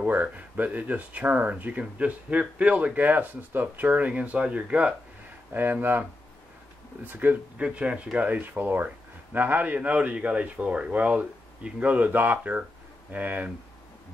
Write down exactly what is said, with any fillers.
where, but it just churns. You can just hear, feel the gas and stuff churning inside your gut, and um, it's a good good chance you got H. pylori. Now, how do you know that you got H. pylori? Well, you can go to a doctor and